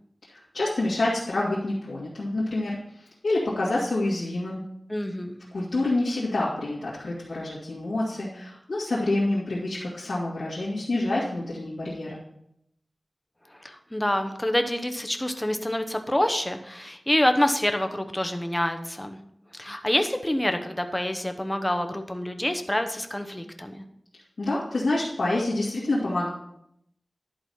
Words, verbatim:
Часто мешает страх быть непонятым, например, или показаться уязвимым. Мгм. В культуре не всегда принято открыто выражать эмоции, но со временем привычка к самовыражению снижает внутренние барьеры. Да, когда делиться чувствами становится проще, и атмосфера вокруг тоже меняется. А есть ли примеры, когда поэзия помогала группам людей справиться с конфликтами? Да, ты знаешь, поэзия действительно помогает